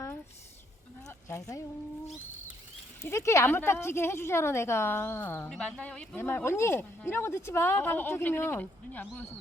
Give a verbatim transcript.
잘 가요. 이렇게 야물딱지게 해주잖아 내가. 우리 만나요. 예쁜 내 말 언니 이러고 늦지 마. 가급적이면. 눈이 안 보여서.